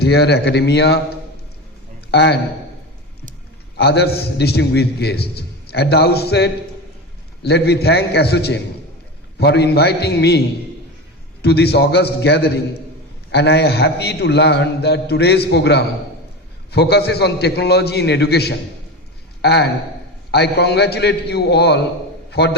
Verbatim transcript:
here academia and others distinguished guests. At the outset, let me thank ASSOCHAM for inviting me to this august gathering, and I am happy to learn that today's program focuses on technology in education, and I congratulate you all for the